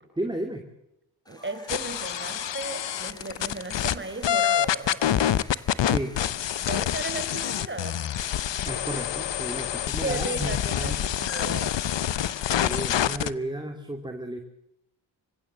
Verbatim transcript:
Dime, dime. Es que mencionaste, men- mencionaste maíz morado. Sí, ¿Debe ser el espiritado? es correcto. Sí, eso es como Qué una, rica que es la espiritada. sí, es una bebida súper deliciosa.